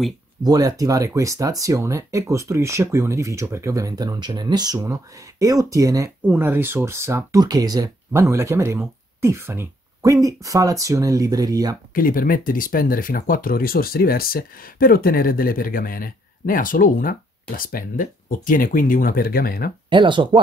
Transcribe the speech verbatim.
Qui vuole attivare questa azione e costruisce qui un edificio perché ovviamente non ce n'è nessuno e ottiene una risorsa turchese, ma noi la chiameremo Tiffany. Quindi fa l'azione libreria, che gli permette di spendere fino a quattro risorse diverse per ottenere delle pergamene. Ne ha solo una, la spende, ottiene quindi una pergamena, è la sua quarta